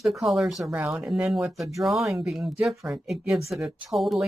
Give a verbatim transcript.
the colors around, and then with the drawing being different, it gives it a totally